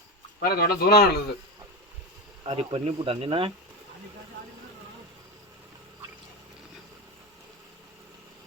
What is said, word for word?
बरं थोडा दोन आणलं अरे पन्नी पुटांनी ना